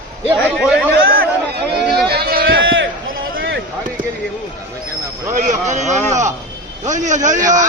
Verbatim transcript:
જઈ લ્યો જઈ લ્યો